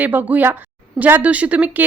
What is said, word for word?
ते बघूया. ज्या दिवशी तुम्ही